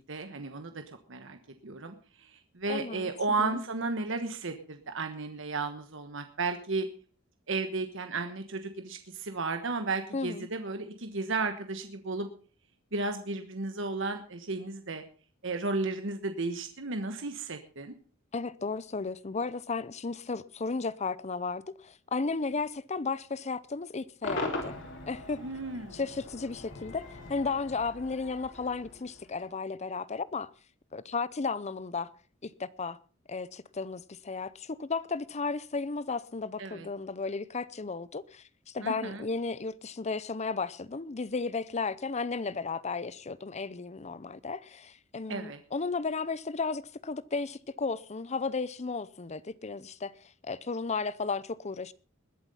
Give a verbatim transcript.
de, hani, onu da çok merak ediyorum ve, eee, Evet. o Hı an hı. sana neler hissettirdi annenle yalnız olmak? Belki evdeyken anne çocuk ilişkisi vardı ama belki Hı hı. gezide, böyle, iki gezi arkadaşı gibi olup biraz birbirinize olan, eee, şeyiniz de, eee, rolleriniz de değişti mi? Nasıl hissettin? Evet, doğru söylüyorsun. Bu arada sen şimdi sor sorunca farkına vardım. Annemle gerçekten baş başa yaptığımız ilk seyahatti. Hımm. Şaşırtıcı bir şekilde. Hani, daha önce abimlerin yanına falan gitmiştik arabayla beraber ama, böyle, tatil anlamında ilk defa, eee, çıktığımız bir seyahatti. Çok uzak da bir tarih sayılmaz aslında Evet. bakıldığında, böyle, birkaç yıl oldu. İşte, Hı ben hı. yeni yurt dışında yaşamaya başladım. Vizeyi beklerken annemle beraber yaşıyordum, evliyim normalde. Emm, Evet. onunla beraber, işte, birazcık sıkıldık, değişiklik olsun, hava değişimi olsun dedik. Biraz, işte, eee, torunlarla falan çok uğraş